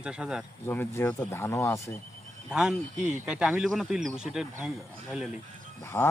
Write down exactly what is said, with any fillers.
পঞ্চাশ হাজার জমির যেহেতু ধানও আছে। ধান কি কাইটা আমি লিব না তুই লিব সেটা ধান ধান